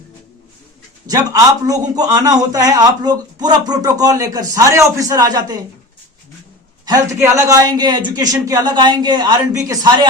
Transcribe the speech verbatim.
जब आप लोगों को आना होता है, आप लोग पूरा प्रोटोकॉल लेकर सारे ऑफिसर आ जाते हैं। हेल्थ के अलग आएंगे, एजुकेशन के अलग आएंगे, आर एंड बी के सारे